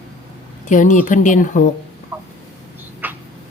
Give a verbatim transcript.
เดี๋ยวนี้เพิ่นเด่นหก